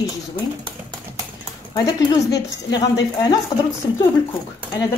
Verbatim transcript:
كيجي زوين. وهذاك اللوز اللي اللي غنضيف انا تقدروا تستبدلوه بالكوك. انا